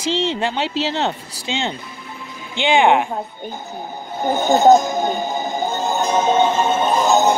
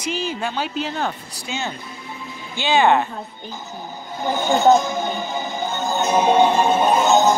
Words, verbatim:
eighteen. That might be enough. Stand. Yeah. eighteen. Place your bet, please.